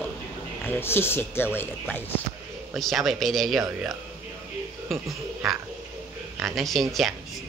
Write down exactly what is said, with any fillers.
他说谢谢各位的关心，我小北北的肉肉，好，好，那先这样子。